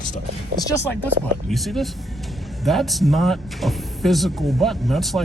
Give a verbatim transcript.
stuff. It's just like this button. You see this? That's not a physical button. That's like